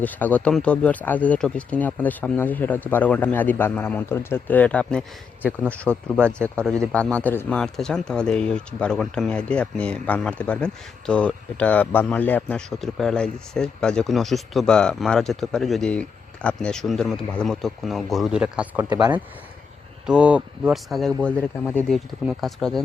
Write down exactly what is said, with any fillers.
স্বাগতম। তো ভিউয়ার্স, আজ যে টপিকটি নিয়ে আপনাদের সামনে আছে সেটা হচ্ছে বারো ঘন্টা মেয়াদি বাঁধ মারা মন্ত্র। যেহেতু এটা আপনি যে কোনো শত্রু বা যে কারো যদি বাঁধ মারতে মারতে চান তাহলে এই হচ্ছে বারো ঘন্টা মেয়াদি আপনি বাঁধ মারতে পারবেন। তো এটা বাঁধ মারলে আপনার শত্রু প্যারালাইসিস বা যে কোনো অসুস্থ বা মারা যেতে পারে যদি আপনি সুন্দর মতো ভালো মতো কোনো গরু ধরে কাজ করতে পারেন। তো ভিউয়ার্স, কাজে বলতে রেখে আমাদের দিয়ে যদি কোনো কাজ করা যায়